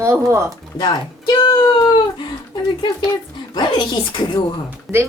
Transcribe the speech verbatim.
Ого. Давай. Тю! Це капець. Бачиш, якийсь круга.